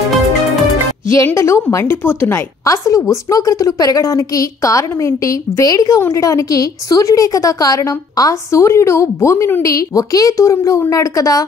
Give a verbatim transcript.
ఎండలు మండిపోతున్నాయి. అసలు ఉష్ణోగ్రతలు పెరగడానికి కారణమేంటి? వేడిగా ఉండడానికి సూర్యుడే కదా కారణం. ఆ సూర్యుడు భూమి నుండి ఒకే దూరంలో ఉన్నాడు కదా.